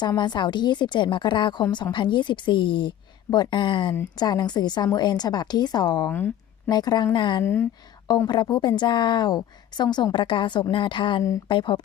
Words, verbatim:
จำวันเสาร์ที่ยี่สิบเจ็ดมกราคมสองพันยี่สิบสี่บทอ่านจากหนังสือซามูเอลฉบับที่สองในครั้งนั้นองค์พระผู้เป็นเจ้าทรงส่งประกาศศพนาธานไปพบ